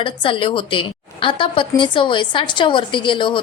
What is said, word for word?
वाढत चालले होते. आता पत्नीचं वय साठच्या वरती गेलं होतं.